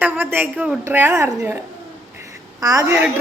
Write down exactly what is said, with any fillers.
ഇട്ടപ്പോഴത്തേക്ക് കുട്ടറയാന്ന് അറിഞ്ഞു ആദ്യം